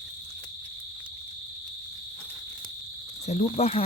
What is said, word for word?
สรุปว่าหา